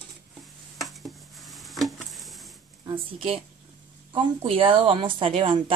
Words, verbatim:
Así que con cuidado vamos a levantar